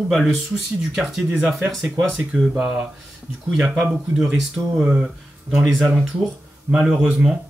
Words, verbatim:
Bah, le souci du quartier des affaires, c'est quoi? C'est que bah, du coup, il n'y a pas beaucoup de restos euh, dans les alentours, malheureusement.